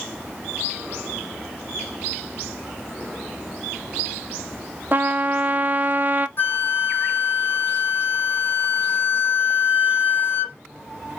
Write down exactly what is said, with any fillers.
(no speech)